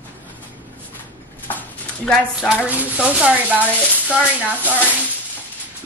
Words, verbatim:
You guys, sorry. So sorry about it. Sorry, not sorry.